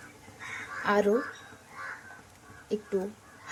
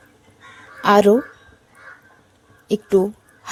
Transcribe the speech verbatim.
আরও একটু